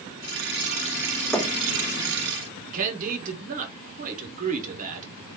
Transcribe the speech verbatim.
Candide did not quite agree to that.